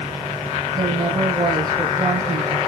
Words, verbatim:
There never was but one England.